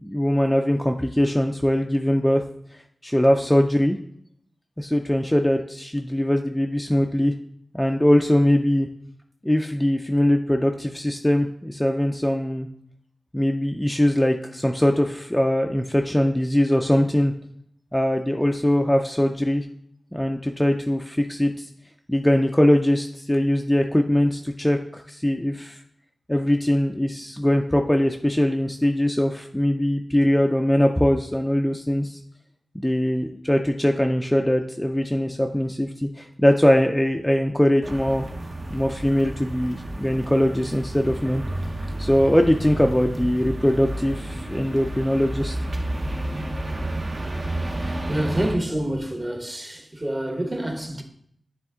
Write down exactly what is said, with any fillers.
woman having complications while giving birth, she'll have surgery so to ensure that she delivers the baby smoothly. And also maybe if the female reproductive system is having some maybe issues like some sort of uh, infection disease or something, uh, they also have surgery and to try to fix it. The gynecologists uh, use the equipment to check, see if everything is going properly, especially in stages of maybe period or menopause and all those things. They try to check and ensure that everything is happening safety. That's why I, I encourage more more female to be gynecologists instead of men. So what do you think about the reproductive endocrinologist? Yeah, thank you so much for that. If you are looking at the